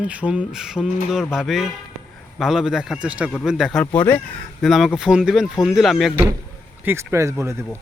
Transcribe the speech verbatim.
সুন্দরভাবে ভালোভাবে দেখার চেষ্টা করবেন, দেখার পরে দেন আমাকে ফোন দিবেন, ফোন দিলে আমি একদম ফিক্সড প্রাইস বলে দেবো।